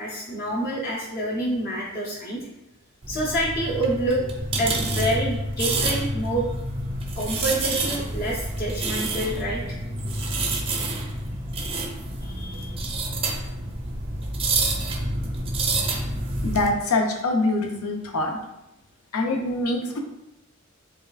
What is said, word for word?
as normal as learning math or science, society would look a very different, more competitive, less judgmental, right? That's such a beautiful thought. And it makes me